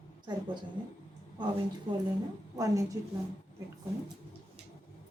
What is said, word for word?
సరిపోతుంది. పావు inch fold అయినా వన్ ఇంచ్ ఇట్లా పెట్టుకొని